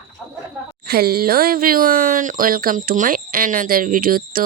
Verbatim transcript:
Hello everyone, welcome to my another video. তো